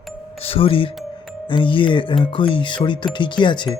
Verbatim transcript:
শরীর ইয়ে কই শরীর তো ঠিকই আছে।